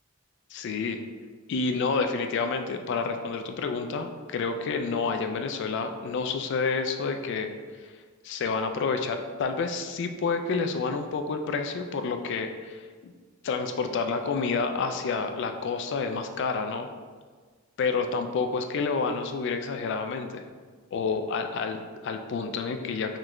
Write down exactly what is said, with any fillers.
Sí, y no, definitivamente, para responder tu pregunta, creo que no, allá en Venezuela no sucede eso de que se van a aprovechar. Tal vez sí puede que le suban un poco el precio, por lo que transportar la comida hacia la costa es más cara, ¿no? Pero tampoco es que lo van a subir exageradamente o al, al, al punto en el que ya